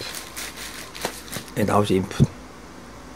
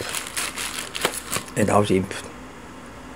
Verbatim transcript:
and out input.